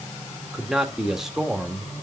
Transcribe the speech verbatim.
could not be a storm,